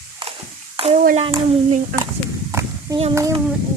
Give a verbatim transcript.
Pero wala na muna yung aso. Maya maya